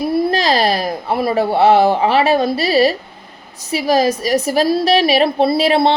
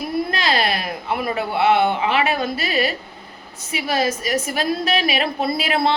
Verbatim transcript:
சின்ன அவனோட ஆடை வந்து சிவ சிவந்த நிறம் பொன்னிறமாக